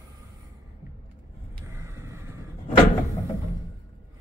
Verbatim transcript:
(no speech)